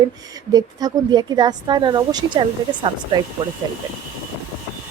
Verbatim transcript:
দেখতে থাকুন দিয়া কি দাস্তান, আর অবশ্যই চ্যানেলটাকে সাবস্ক্রাইব করে ফেলবেন।